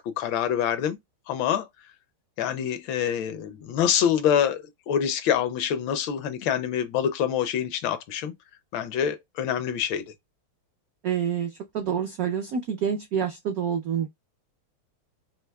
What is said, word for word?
bu kararı verdim ama yani, eee, nasıl da o riski almışım, nasıl, hani, kendimi balıklama o şeyin içine atmışım, bence önemli bir şeydi. Eee, çok da doğru söylüyorsun ki genç bir yaşta da olduğun